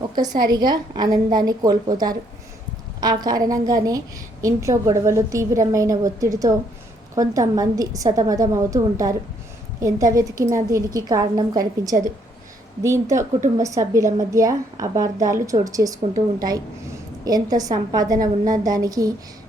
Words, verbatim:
ఒక్కసారిగా ఆనందాన్ని కోల్పోతారు. ఆ కారణంగానే ఇంట్లో గొడవలు, తీవ్రమైన ఒత్తిడితో కొంతమంది సతమతం అవుతూ ఉంటారు. ఎంత వెతికినా దీనికి కారణం కనిపించదు. దీంతో కుటుంబ సభ్యుల మధ్య అపార్థాలు చోటు చేసుకుంటూ ఉంటాయి. ఎంత సంపాదన ఉన్నా దానికి